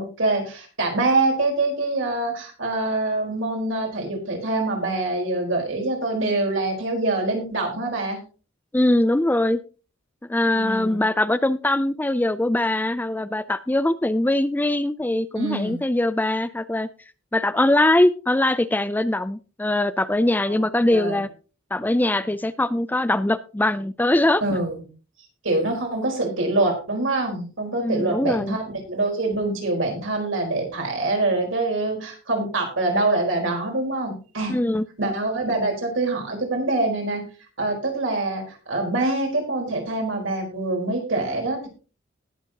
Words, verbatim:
Ô kê, cả ba cái cái cái, ơ, ờ, môn, ơ, thể dục thể thao mà bà vừa gợi ý cho tôi đều là theo giờ linh động hả bà? Ừm, đúng rồi. À, Ừm. bà tập ở trung tâm theo giờ của bà, hoặc là bà tập với huấn luyện viên riêng thì cũng hẹn Ừm. theo giờ bà, hoặc là bà tập online, online thì càng linh động. Ờ, tập ở nhà nhưng mà có điều là Ừ. tập ở nhà thì sẽ không có động lực bằng tới lớp. Ừ, kiểu, nó không có sự kỷ luật, đúng hông? Không có kỷ Ừm, luật đúng bản rồi. thân để đôi khi nuông chiều bản thân là để thả rồi rồi cái không tập là đâu lại vào đó, đúng hông? À, Ừm. bà ơi, bà bà cho tôi hỏi cái vấn đề này nè, ờ, tức là, ờ, ba cái môn thể thao mà bà vừa mới kể đó